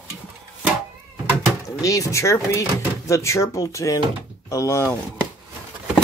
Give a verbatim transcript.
Leave Chirpy the Chirpleton alone.